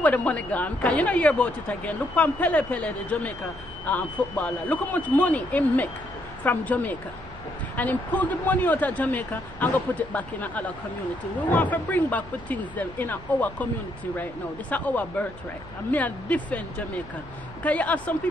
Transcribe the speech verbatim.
Where the money gone? Can you not hear about it again? Look on Pele Pele, the Jamaica um, footballer. Look how much money he make from Jamaica. And he pull the money out of Jamaica and go put it back in another community. We want to bring back the things them in our community right now. This is our birthright. And me I defend Jamaica. Because you have some people